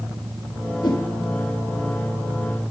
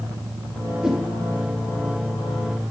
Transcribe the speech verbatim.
(no speech)